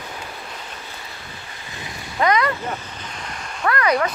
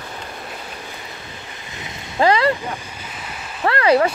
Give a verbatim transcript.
Hè? Ja. Hi, was